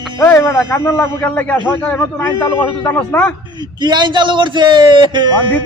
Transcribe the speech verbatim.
এই বেটা কান্দন লাগবো কেন লাগে সরকারের নতুন আইন চালু করছে তুই জানোস না? কি আইন চালু করছে?